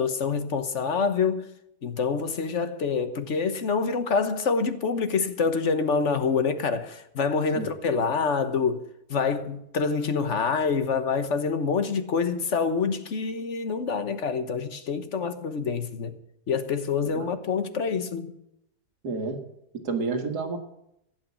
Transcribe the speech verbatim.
adoção responsável. Então você já tem. Porque senão vira um caso de saúde pública esse tanto de animal na rua, né, cara? Vai morrendo Sim. atropelado, vai transmitindo raiva, vai fazendo um monte de coisa de saúde que não dá, né, cara? Então a gente tem que tomar as providências, né? E as pessoas é uma ponte para isso, né? É. E também ajudar uma